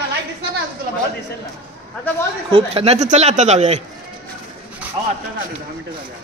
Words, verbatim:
खूप छान. नाही तर चला आता जाऊया. आता झालं दहा मिनिटं झाल्या.